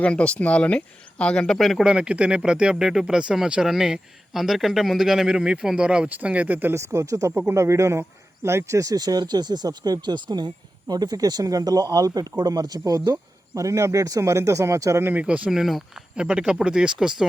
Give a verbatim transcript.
గంట వస్తుందని ఆ గంట పైన కూడా నొక్కితేనే ప్రతి అప్డేటు ప్రతి సమాచారాన్ని అందరికంటే ముందుగానే మీరు మీ ఫోన్ ద్వారా ఉచితంగా అయితే తెలుసుకోవచ్చు. తప్పకుండా వీడియోను లైక్ చేసి షేర్ చేసి సబ్స్క్రైబ్ చేసుకుని నోటిఫికేషన్ గంటలో ఆల్ పెట్టుకోవడం మర్చిపోవద్దు. మరిన్ని అప్డేట్స్ మరింత సమాచారాన్ని మీకోసం నేను ఎప్పటికప్పుడు తీసుకొస్తూ